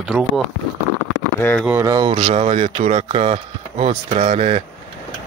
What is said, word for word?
drugo nego naoružavanje Turaka od strane